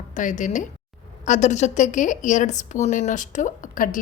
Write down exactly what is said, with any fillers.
ಹಾಕ್ತಾ ಇದ್ದೀನಿ. ಅದರ ಜೊತೆಗೆ ಎರಡು ಸ್ಪೂನಿನಷ್ಟು ಕಡಲೆ